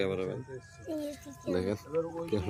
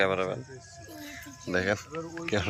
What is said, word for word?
cameraman দেখেন